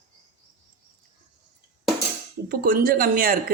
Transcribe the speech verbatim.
உப்பு கொஞ்சம் கம்மியாக இருக்குது.